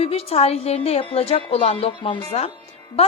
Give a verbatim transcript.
bir tarihlerinde yapılacak olan lokmamıza